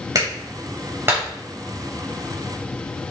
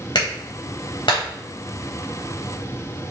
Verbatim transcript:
(no speech)